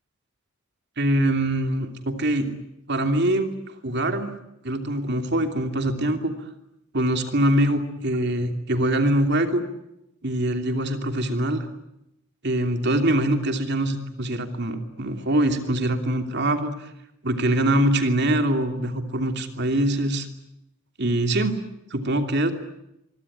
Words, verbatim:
Em, ok, para mí jugar, yo lo tomo como un hobby, como un pasatiempo. Conozco un amigo que, que juega el mismo juego y él llegó a ser profesional. Em, entonces me imagino que eso ya no se considera como, como un hobby, se considera como un trabajo, porque él ganaba mucho dinero, viajó por muchos países y sí, supongo que es.